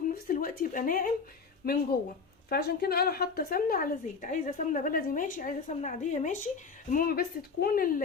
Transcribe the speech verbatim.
في نفس الوقت يبقى ناعم من جوه. فعشان كده انا حاطه سمنه على زيت، عايزه سمنه بلدي ماشي، عايزه سمنه عاديه ماشي، المهم بس تكون